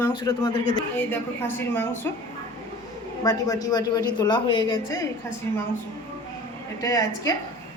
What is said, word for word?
মাংসটা তোমাদেরকে এই দেখো খাসির মাংস বাটি বাটি বাটি বাটি তোলা হয়ে গেছে। এই খাসির মাংস এটাই আজকে